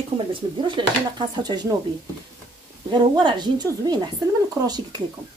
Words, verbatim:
لكم البنات ما ديروش العجينه قاصحه وتعجنوا به، غير هو راه عجينته زوينه احسن من الكروشي قلت لكم.